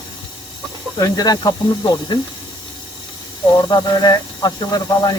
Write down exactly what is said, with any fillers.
Önceden kapımız da o bizim. Orada böyle aşıları falan